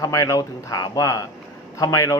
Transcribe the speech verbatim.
ทำไมเราถึงถามว่าทำไมเรา